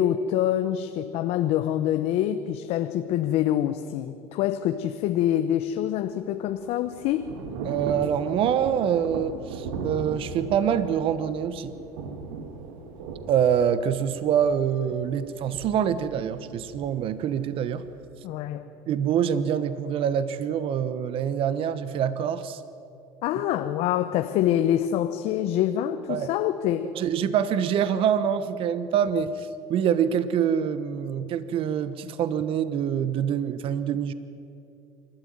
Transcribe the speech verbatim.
Automne, je fais pas mal de randonnées, puis je fais un petit peu de vélo aussi. Toi, est-ce que tu fais des, des choses un petit peu comme ça aussi? Euh, alors moi, euh, euh, je fais pas mal de randonnées aussi. Euh, que ce soit euh, l'été, enfin souvent l'été d'ailleurs, je fais souvent bah, que l'été d'ailleurs. Ouais. Et beau, j'aime bien découvrir la nature. Euh, l'année dernière, j'ai fait la Corse. Ah, waouh, t'as fait les, les sentiers G vingt, tout Ouais. ça ou t'es... J'ai j'ai pas fait le G R vingt, non, faut quand même pas, mais oui, il y avait quelques, quelques petites randonnées de, de demi, enfin une demi-journée.